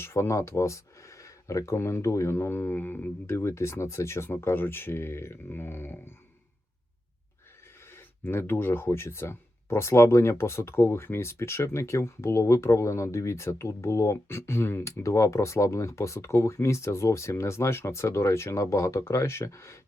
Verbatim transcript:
фанат вас рекомендую. Ну, дивитись на це, чесно кажучи, ну, не дуже хочеться. Прослаблення посадкових місць підшипників було виправлено. Дивіться, тут було два прослаблених посадкових місця, зовсім незначно. Це, до речі, набагато краще,